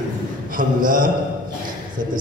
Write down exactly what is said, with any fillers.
Alhamdulillah.